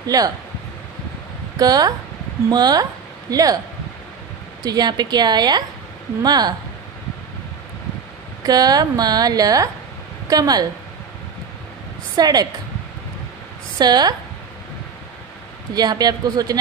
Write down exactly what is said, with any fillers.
ल, क म ल, तो यहाँ पे क्या आया म, क म ल कमल, सड़क, स, यहाँ पे आपको सोचना